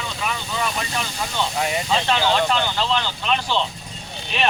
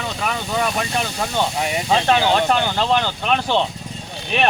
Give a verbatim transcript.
ત્રાણું સોળા પંચાણું પંદર સત્તાણું અઠાણું નવ્વાણું ત્રણસો એક